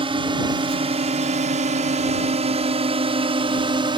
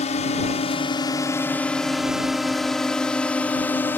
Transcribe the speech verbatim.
(no speech)